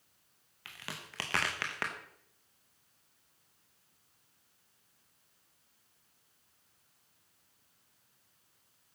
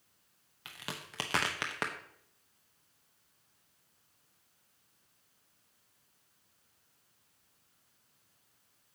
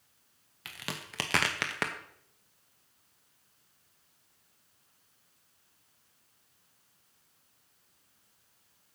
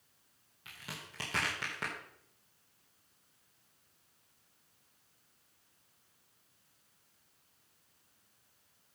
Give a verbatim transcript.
(no speech)